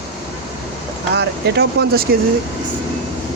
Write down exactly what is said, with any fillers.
আর এটাও পঞ্চাশ কেজি